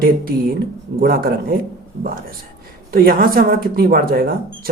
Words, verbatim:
तीन गुणा करेंगे बारह से, तो यहाँ से हमारा कितनी बार जाएगा,